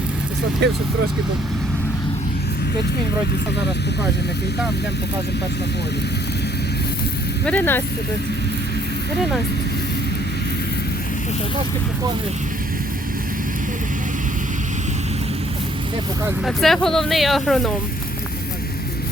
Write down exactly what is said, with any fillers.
Посадив, щоб трошки тут ячмінь вроді все зараз покажемо, який там, йдемо покажемо перш на полі. Бери Настю тут. Бери Настю. Ножки покажемо. А це головний агроном.